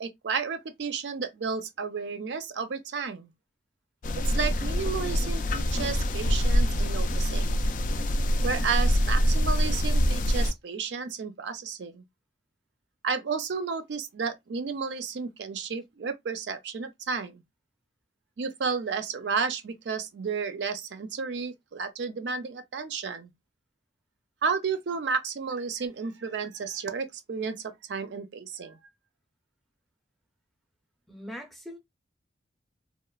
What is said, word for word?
A quiet repetition that builds awareness over time. It's like minimalism teaches patience in noticing, whereas maximalism teaches patience in processing. I've also noticed that minimalism can shape your perception of time. You feel less rushed because they're less sensory, clutter demanding attention. How do you feel maximalism influences your experience of time and pacing? Maxim